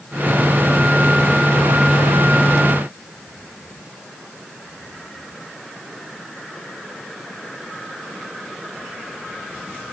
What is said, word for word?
(no speech)